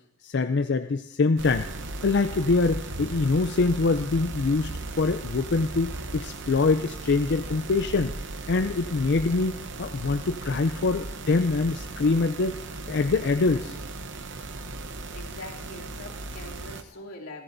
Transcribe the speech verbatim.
sadness at the same time, like their innocence was being used for a weapon to exploit stranger compassion, and it made me uh, want to cry for them and scream at the at the adults. Exactly, and some characters so elaborate